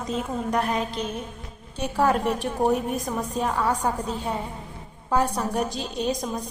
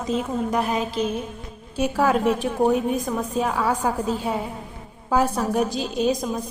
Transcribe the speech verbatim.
ਪ੍ਰਤੀਕ ਹੁੰਦਾ ਹੈ ਕਿ ਕਿ ਘਰ ਵਿੱਚ ਕੋਈ ਵੀ ਸਮੱਸਿਆ ਆ ਸਕਦੀ ਹੈ, ਪਰ ਸੰਗਤ ਜੀ ਇਹ ਸਮੱਸਿਆ